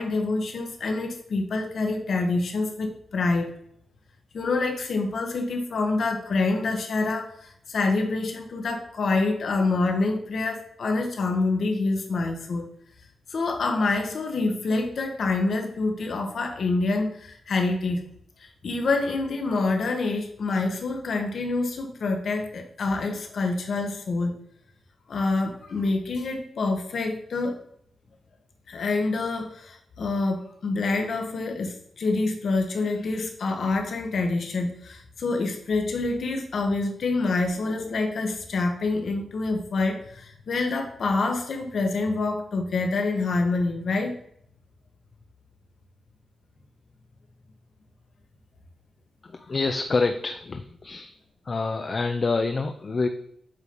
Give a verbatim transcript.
devotions and its people carry traditions with pride. You know, like simplicity from the grand Dashera celebration to the quiet uh, morning prayers on a Chamundi Hills, Mysore. So, uh, Mysore reflects the timeless beauty of our Indian heritage. Even in the modern age, Mysore continues to protect uh, its cultural soul, uh, making it perfect uh, and uh, uh, blend of uh, study spiritualities, uh, arts and tradition. So spiritualities uh, visiting Mysore is like a stepping into a world where the past and present walk together in harmony, right? Yes, correct. Uh, and uh, you know, we